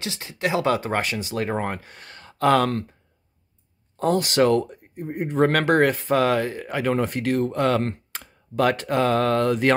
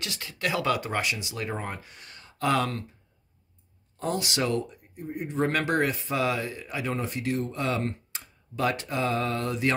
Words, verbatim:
just to help out the Russians later on. Um, also, remember if, uh, I don't know if you do, um, but uh, the